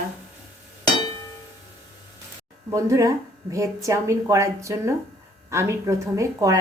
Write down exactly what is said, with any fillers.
বন্ধুরা, veg chowmein করার জন্য আমি প্রথমে কড়াই